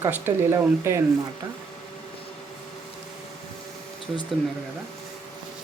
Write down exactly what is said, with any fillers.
కష్టాలు ఇలా ఉంటాయన్నమాట. చూస్తున్నారు కదా.